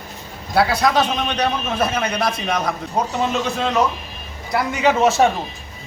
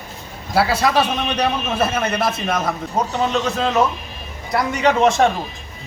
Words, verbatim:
ঢাকা সাত আসনের মধ্যে এমন কোনো জায়গা নাই যে নাচি না আলহামদুলিল্লাহ। বর্তমান লোকেশন হলো চান্দিঘাট ওয়াসার রুট।